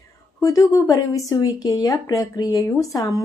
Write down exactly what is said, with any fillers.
ಹುದುಗು ಬರಿಸುವಿಕೆಯ ಪ್ರಕ್ರಿಯೆಯು ಸಾಮಾನ್ಯ